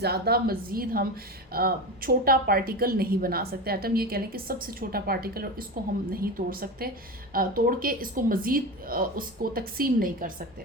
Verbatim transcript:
ज़्यादा मज़ीद हम छोटा पार्टिकल नहीं बना सकते। एटम ये कह लें कि सबसे छोटा पार्टिकल, और इसको हम नहीं तोड़ सकते, तोड़ के इसको मज़ीद उसको तकसीम नहीं कर सकते।